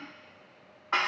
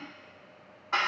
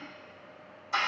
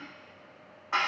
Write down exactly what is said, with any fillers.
(no speech)